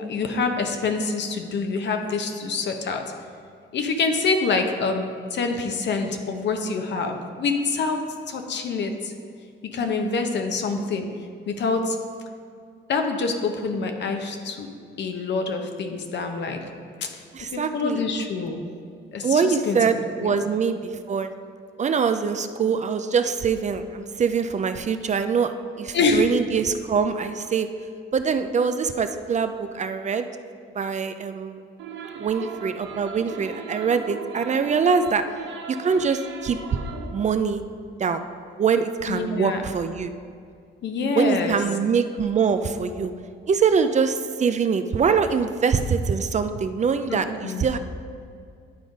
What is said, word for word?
you have expenses to do, you have this to sort out. If you can save like um ten percent of what you have without touching it, you can invest in something without, that would just open my eyes to a lot of things that I'm like, if you follow Exactly. this rule, it's What you just going to be said was me before. When I was in school, I was just saving. I'm saving for my future. I know if rainy days come, I save. But then there was this particular book I read by um, Winfried, Oprah Winfried. I read it and I realized that you can't just keep money down when it can work yeah. for you, when it Yes. can make more for you. Instead of just saving it, why not invest it in something, knowing that you still